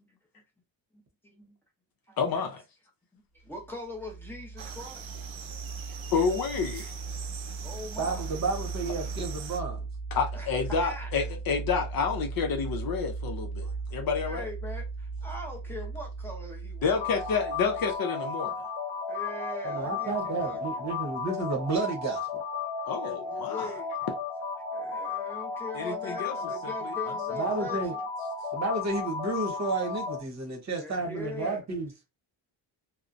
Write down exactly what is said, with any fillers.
Oh my. What color was Jesus Christ? Oh wait. Oh my. Bible, the Bible says he has skins of bronze. I, hey Doc, hey, hey Doc, I only care that he was red for a little bit. Everybody all right? Hey man, I don't care what color he was. They'll catch that. They'll catch that in the morning. Yeah, I mean, I got that. This is this is a bloody gospel. Oh my. Yeah, anything else is simply the Bible says the Bible says he was bruised for our iniquities, and the chastisement of our peace